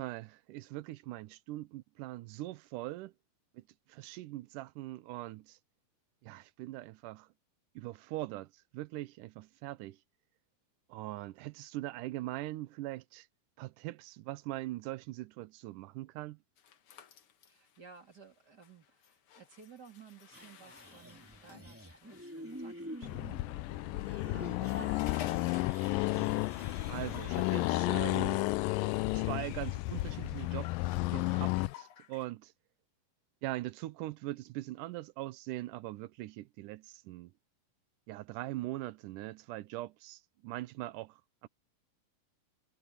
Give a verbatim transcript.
Mal ist wirklich mein Stundenplan so voll mit verschiedenen Sachen und ja, ich bin da einfach überfordert, wirklich einfach fertig. Und hättest du da allgemein vielleicht paar Tipps, was man in solchen Situationen machen kann? Ja, also ähm, erzähl mir doch mal ein bisschen was von deiner Stress- Also, ich hatte jetzt zwei ganz unterschiedliche Jobs gehabt und ja, in der Zukunft wird es ein bisschen anders aussehen, aber wirklich die letzten, ja, drei Monate, ne, zwei Jobs, manchmal auch